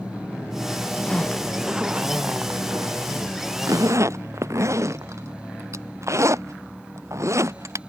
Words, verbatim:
(no speech)